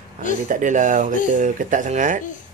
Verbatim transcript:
Ha, dia tak adalah orang kata ketat sangat.